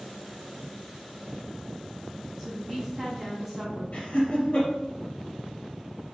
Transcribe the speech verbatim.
So we sat down to supper.